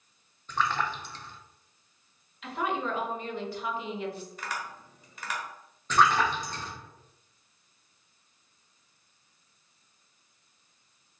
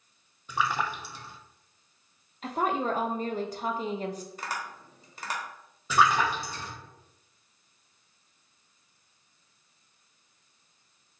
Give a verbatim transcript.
I thought you were all merely talking against.